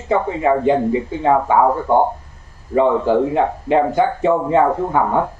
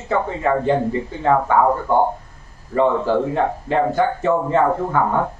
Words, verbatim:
chốc với nhau, giành giật với nhau, tạo cái cột rồi tự đem xác chôn nhau xuống hầm hết.